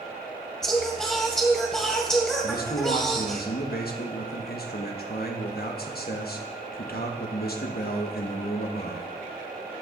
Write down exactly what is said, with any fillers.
Jingle bells, jingle bells, jingle all the way. Mister Watson was in the basement with an instrument, trying without success to talk with Mister Bell in the room above.